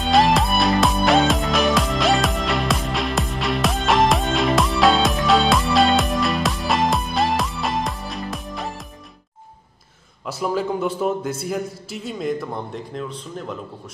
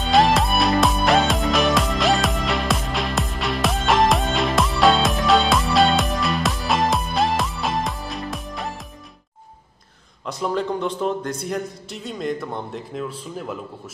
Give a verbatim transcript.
अस्सलाम वालेकुम दोस्तों, देसी हेल्थ टीवी में तमाम देखने और सुनने वालों को खुश